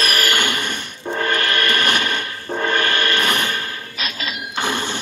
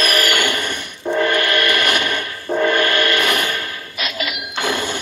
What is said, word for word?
(no speech)